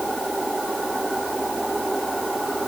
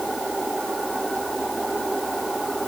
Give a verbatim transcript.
(no speech)